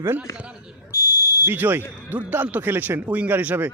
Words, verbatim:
বিজয় দুর্দান্ত খেলেছেন উইঙ্গার হিসাবে।